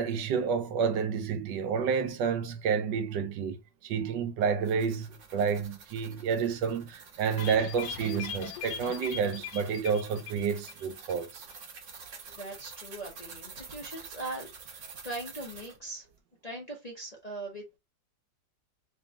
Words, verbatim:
issue of authenticity. Online exams can be tricky. Cheating, plagiarism, plagiarism, and lack of seriousness. Technology helps, but it also creates loopholes. That's true, Abhi. Institutions are trying to mix, trying to fix uh, with